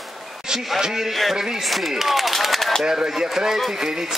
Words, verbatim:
Giri previsti per gli atleti che iniziano